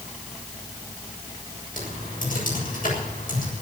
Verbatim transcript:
(no speech)